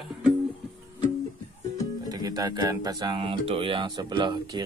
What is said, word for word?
Kita akan pasang untuk yang sebelah kiri.